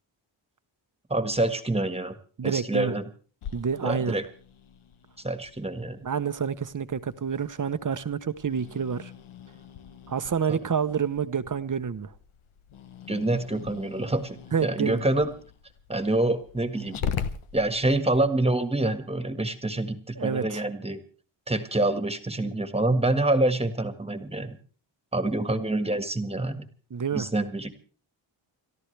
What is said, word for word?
Abi Selçuk İnan ya. Direkt değil mi? Eskilerden. De, Ya aynen. direkt Selçuk İnan yani. Ben de sana kesinlikle katılıyorum. Şu anda karşımda çok iyi bir ikili var. Hasan Ali Tabii. Kaldırım mı, Gökhan Gönül mü? Gö- Net Gökhan Gönül abi. Yani Değil mi? Gökhan'ın hani o ne bileyim ya şey falan bile oldu yani böyle Beşiktaş'a gitti Fener'e Evet. geldi. Tepki aldı Beşiktaş'a gidince falan. Ben hala şey tarafındaydım yani. Abi Gökhan Gönül gelsin yani. Değil mi? İzlenmeyecek.